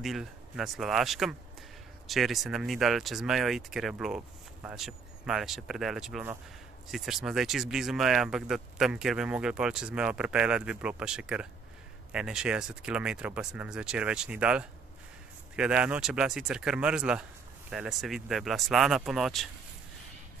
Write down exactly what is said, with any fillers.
Dil na Slovaškem. Včeraj se nam ni dalo čez mejo iti, ker je bilo malo še, malo še predaleč bilo. No. Sicer smo zdaj čist blizu meje, ampak da tam, kjer bi mogli pol čez mejo prepeljati, bi bilo pa še kar enainšestdeset kilometrov, pa se nam zvečer več ni dal. Tako da ja, noč je bila sicer kar mrzla, tlele se vidi, da je bila slana po noč.